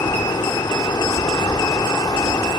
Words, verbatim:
(no speech)